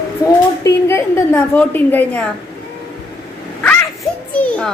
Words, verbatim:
fourteen എന്തെന്നാ fourteen കഴിഞ്ഞാ